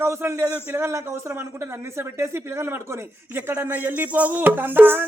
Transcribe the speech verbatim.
అవసరం లేదు, పిల్లగాళ్ళు నాకు అవసరం అనుకుంటే నన్ను పెట్టేసి పిల్లగాళ్ళు పట్టుకొని ఎక్కడన్నా వెళ్ళిపోవు తందా